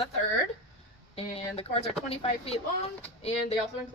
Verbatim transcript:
the third, and the cords are twenty-five feet long, and they also include